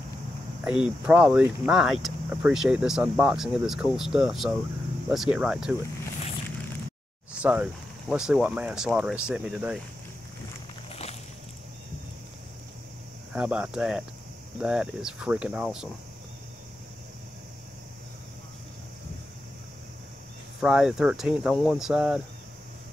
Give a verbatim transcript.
he probably might appreciate this unboxing of this cool stuff. So let's get right to it. So let's see what Manslaughter has sent me today. How about that? That is freaking awesome. Friday the thirteenth on one side,